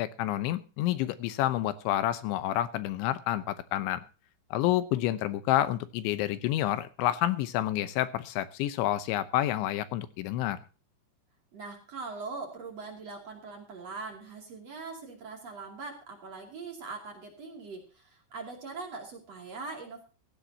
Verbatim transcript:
Tag anonim ini juga bisa membuat suara semua orang terdengar tanpa tekanan. Lalu pujian terbuka untuk ide dari junior perlahan bisa menggeser persepsi soal siapa yang layak untuk didengar. Nah, kalau perubahan dilakukan pelan-pelan, hasilnya sering terasa lambat, apalagi saat target tinggi. Ada cara nggak supaya